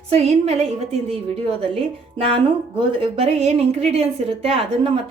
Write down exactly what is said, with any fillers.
so ಇನ್ಮೇಲೆ ಇವತ್ತಿನ ಈ ವಿಡಿಯೋದಲ್ಲಿ ನಾನು ಗೋಧಿ ಬರೀ ಏನು ಇಂಗ್ರೀಡಿಯೆಂಟ್ಸ್ ಇರುತ್ತೆ ಅದನ್ನು ಮತ್ತು